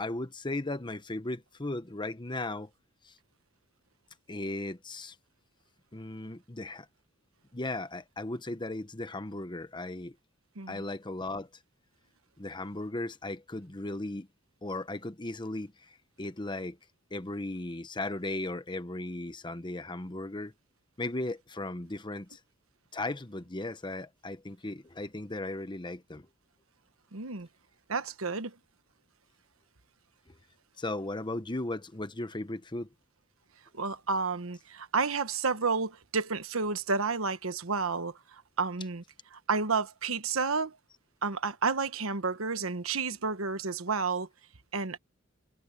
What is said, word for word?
I would say that my favorite food right now it's mm, the ha- yeah I, I would say that it's the hamburger. I I Hmm. like a lot the hamburgers. I could really or I could easily eat like every Saturday or every Sunday a hamburger. Maybe from different types, but yes, I I think it, I think that I really like them. Mm, that's good. So, what about you? What's what's your favorite food? Well, um, I have several different foods that I like as well. Um, I love pizza. Um, I, I like hamburgers and cheeseburgers as well. And